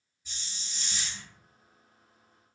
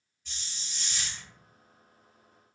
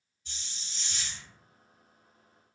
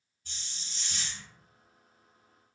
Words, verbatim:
(no speech)